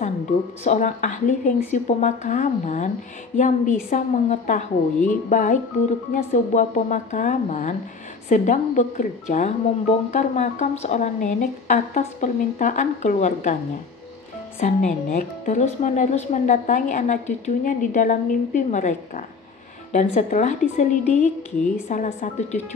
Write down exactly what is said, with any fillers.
Tanduk seorang ahli Feng Shui pemakaman yang bisa mengetahui baik buruknya sebuah pemakaman, sedang bekerja membongkar makam seorang nenek atas permintaan keluarganya. Sang nenek terus-menerus mendatangi anak cucunya di dalam mimpi mereka. Dan setelah diselidiki, salah satu cucu